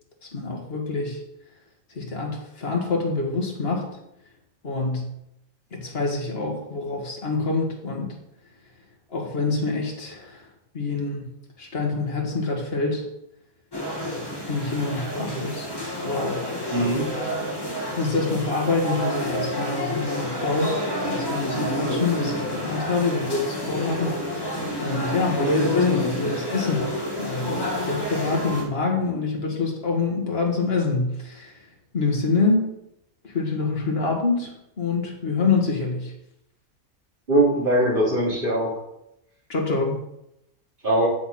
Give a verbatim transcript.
dass man auch wirklich sich der Verantwortung bewusst macht. Und jetzt weiß ich auch, worauf es ankommt. Und auch wenn es mir echt wie ein Stein vom Herzen gerade fällt, bin ich immer noch sprachlos. Wow. Mhm. Ich muss das mal verarbeiten, ich muss erstmal raus, dass man nicht mehr Menschen das handhabe, die ich zuvor habe. Und ja, wo wir drin, ich will das essen. Ich habe Braten im Magen und ich habe jetzt Lust auf einen Braten zum Essen. In dem Sinne, ich wünsche dir noch einen schönen Abend und wir hören uns sicherlich. Ja, danke, das wünsche ich dir auch. Ciao, ciao. Ciao.